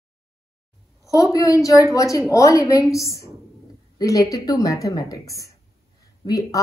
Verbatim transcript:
Hope you enjoyed watching all events related to mathematics. We